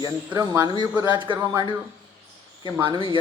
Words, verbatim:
યંત્ર માનવી ઉપર રાજ કરવા માંડ્યું કે માનવી